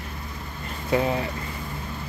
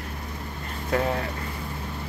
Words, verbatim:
that